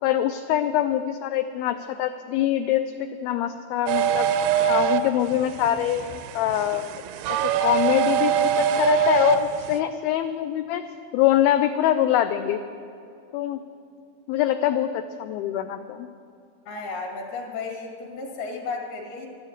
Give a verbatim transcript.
पर उस टाइम का मूवी सारा इतना अच्छा था, थ्री इडियट्स भी कितना मस्त था। मतलब अ, उनके मूवी में सारे अ, ऐसे कॉमेडी भी बहुत अच्छा रहता है और सेम सेम मूवी में रोना भी पूरा रुला देंगे। तो मुझे लगता है बहुत अच्छा मूवी बना था। हाँ यार, मतलब वही तुमने सही बात करी है।